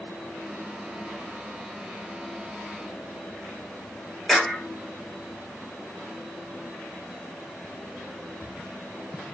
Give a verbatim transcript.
(no speech)